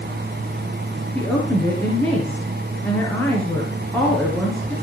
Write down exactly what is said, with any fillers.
He opened it in haste, and her eyes were all at once